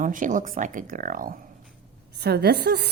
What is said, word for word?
She looks like a girl. So this is